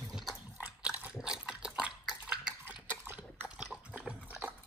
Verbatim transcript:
(no speech)